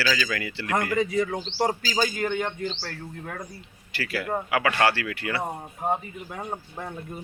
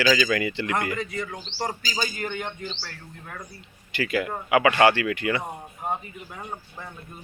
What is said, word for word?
ਹਜੇ ਪੈਣੀ ਹੈ ਚੱਲੀ ਪਈ। ਹਾਂ ਵੀਰੇ ਜੀਰ ਲੋਕ ਤੁਰ ਪਈ ਬਾਈ ਜੀਰ ਯਾਰ ਜੀਰ ਪੈ ਜੂਗੀ ਬੈਠ ਦੀ। ਠੀਕ ਹੈ ਆ ਬਠਾ ਦੀ ਬੈਠੀ ਹੈ ਨਾ। ਹਾਂ ਠਾ ਦੀ ਜਦੋਂ ਬਹਿਣ ਬਹਿਣ ਲੱਗੀ